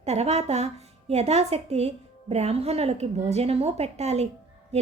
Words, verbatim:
తర్వాత యథాశక్తి బ్రాహ్మణులకి భోజనము పెట్టాలి.